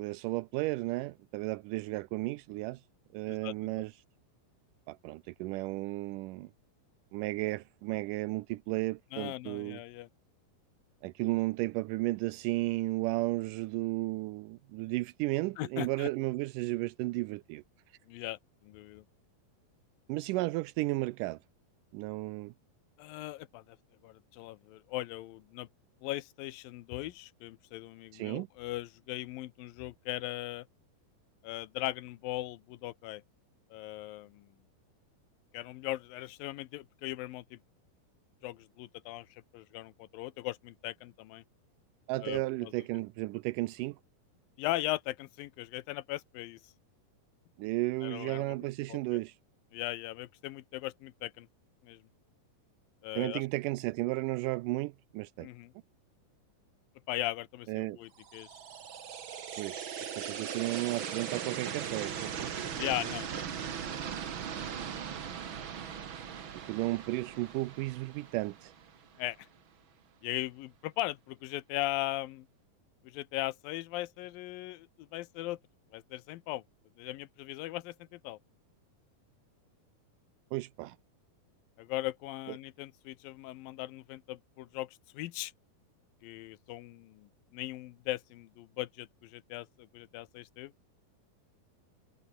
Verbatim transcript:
É solo player, né, também dá para poder jogar com amigos, aliás, eh, Exato, exato. mas pá, pronto, aquilo não é um mega F mega multiplayer, Não, não, portanto, yeah, yeah. aquilo não tem propriamente assim o auge do do divertimento, embora a meu ver seja bastante divertido. Yeah, sem dúvida. Mas sim mais jogos que tenham marcado, não Ah, epá, deve ter agora, deixa lá ver. Olha, o- na PlayStation dois, que eu emprestei de um amigo meu, sim, ah, joguei muito um jogo que era ah, Dragon Ball Budokai. Ahm, que era o melhor, era extremamente. Porque eu e o meu irmão, tipo, jogos de luta, estávamos sempre a jogar um contra o outro. Eu gosto muito de Tekken também. até ah, por olha o causa Tekken, disso. por exemplo, o Tekken cinco, Ya, ya, Tekken cinco, eu joguei até na P S P, isso. eu Era, o- era jogava na um PlayStation top. dois. Ya, ya, eu gostei muito, eu gosto muito de Tekken, mesmo. Também Ah, tenho acho o Tekken sete, embora não jogue muito, mas tenho. uhum. Epá, ya, agora também saiu Eh, políticas. pois, esta situação não há de perguntar qualquer café. Ya, não. Aquilo é um preço um pouco exorbitante. É. E aí prepara-te, porque o G T A, o G T A seis vai ser, eh, vai ser outro. Vai ser sem pau. A minha previsão é que vai ser cento e tal. Pois pá, Agora com a Nintendo Switch a ma- mandar noventa por jogos de Switch, que são nem um décimo do budget que o G T A, se- que o G T A seis teve.